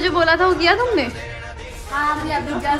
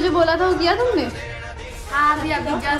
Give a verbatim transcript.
जो बोला था वो किया तुमने? हाँ दिया,